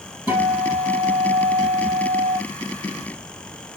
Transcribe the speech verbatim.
(no speech)